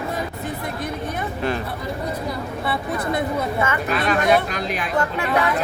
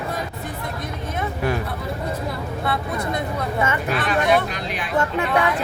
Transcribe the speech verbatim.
से गिर गया और कुछ ना हाँ कुछ नहीं हुआ था।